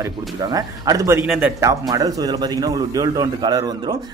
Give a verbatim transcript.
கொடுத்துருக்காங்க. அடுத்து பார்த்தீங்கன்னா இந்த டாப் மாடல். ஸோ இதில் பார்த்தீங்கன்னா உங்களுக்கு டியூல் டோன் கலர் வந்துடும்.